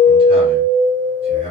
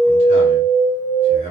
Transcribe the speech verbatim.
in time to